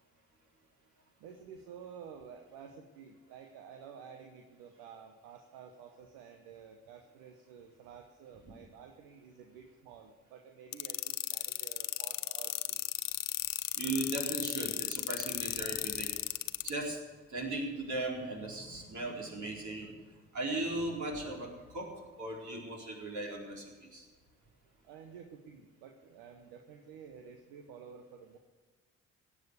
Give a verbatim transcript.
This is so versatile. Like I love adding it to pa- pasta sauces and uh, casperes uh, salads. Uh, my balcony is a bit small, but maybe I should manage a pot or two. You definitely should. It's surprisingly therapeutic. Just tending to them and the smell is amazing. Are you much of a cook or do you mostly rely on recipes? I enjoy cooking, but I'm definitely a recipe follower for the most.